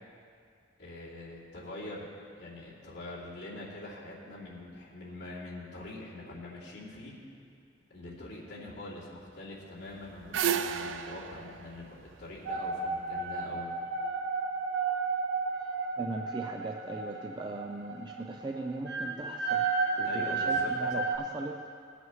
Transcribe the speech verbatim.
آه، تغير يعني تغير لنا كده حياتنا من من ما- من طريق احنا كنا ماشيين فيه لطريق تاني خالص مختلف تماما عن الواقع ان احنا نبقى في الطريق ده او في المكان ده او فعلا في حاجات أيوة تبقى م- مش متخيل إن هي ممكن تحصل، ايوه وتبقى شايف إنها بالظبط. لو حصلت